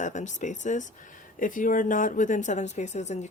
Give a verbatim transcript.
seven spaces. If you are not within seven spaces and you